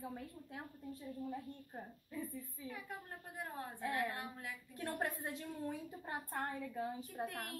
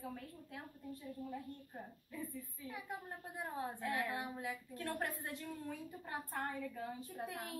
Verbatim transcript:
Ao mesmo tempo tem um cheiro de mulher rica. Esse sim. É aquela mulher poderosa, é, né? Aquela mulher que tem... Que não precisa de muito pra estar elegante, que pra tem... tá...